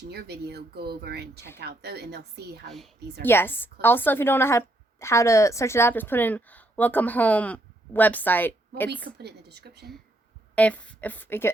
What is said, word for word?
in your video, go over and check out those, and they'll see how these are. Yes. Also, if you don't know how how to search it up, just put in Welcome Home website. Well, it's, we could put it in the description. If if we could,